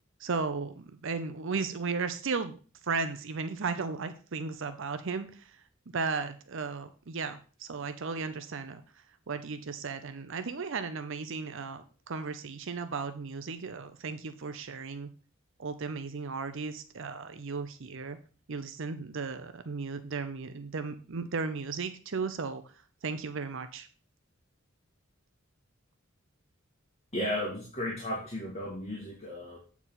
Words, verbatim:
So, and we s- we are still friends, even if I don't like things about him. But uh, yeah, so I totally understand uh, what you just said, and I think we had an amazing uh, conversation about music. Uh, thank you for sharing all the amazing artists uh, you hear, you listen the mu- their mu- the, their music too. So thank you very much. Yeah, it was great talking to you about music. Uh,